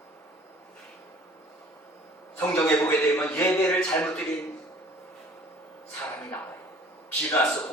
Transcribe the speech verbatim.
성경에 보게 되면 예배를 잘못 드린 사람이 나와요. 비나서